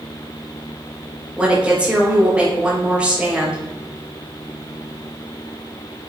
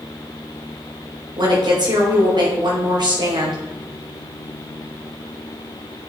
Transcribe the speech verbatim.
When it gets here, we will make one more stand.